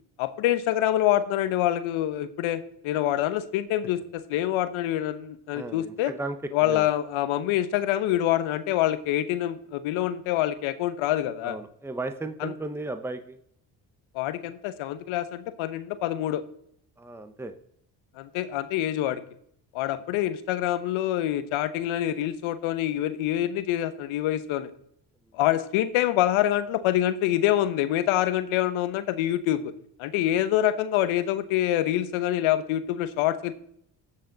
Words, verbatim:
అప్పుడే ఇన్‌స్టాగ్రామ్‌లు వాడుతున్నారండి వాళ్ళకు ఇప్పుడే. నేను వాడి దాంట్లో స్క్రీన్ టైమ్ చూస్తే అసలేం వాడుతున్నాడు వీడన్ ఆ! అని చూస్తే ఇన్‌స్టాగ్రామ్‌కి వాళ్ళ ఎక్కువ ఆహ్, మమ్మీ ఇన్‌స్టాగ్రామ్ వీడు వాడుతున్నాడు. అంటే వాళ్ళకి పద్దెనిమిది బిలో ఉంటే వాళ్ళకి అకౌంట్ రాదు గదా! అవును. ఏ అన్ వయసెంతుంటుంది అబ్బాయికి? వాడికెంత సెవెంత్ క్లాస్ అంటే పన్నెండు, పదమూడు ఆ! అంతే. అంతే, అంతే ఏజ్ వాడికి. వాడప్పుడే ఇన్‌స్టాగ్రామ్‌లో ఈ చాటింగ్‌లని, రీల్స్ చూడటం అని ఇవన్నీ ఇవన్నీ చేసేస్తున్నాడు ఈ వయసులోనే. వాడి స్క్రీన్ టైమ్ పదహారు గంటలు, పది గంటలు ఇదే ఉంది. మిగతా ఆరు గంటలు ఏమన్నా ఉందంటే అది యూట్యూబ్. అంటే ఏదో రకంగా వాడు ఏదో ఒకటి రీల్స్ గాని, లేకపోతే యూట్యూబ్‌లో షార్ట్స్